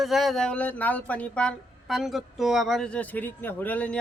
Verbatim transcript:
যায় যায় বলে নাল পানি পান পান করতো, আবার যে সিরিক নিয়ে হোটেলে নিয়ে